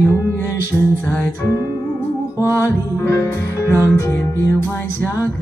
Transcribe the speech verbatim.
永远身在图画里，让天边晚霞更